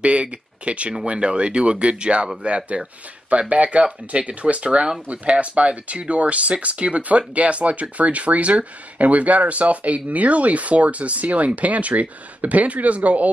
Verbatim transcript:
big kitchen window. They do a good job of that there. If I back up and take a twist around, we pass by the two-door, six cubic foot gas electric fridge freezer, and we've got ourselves a nearly floor-to-ceiling pantry. The pantry doesn't go all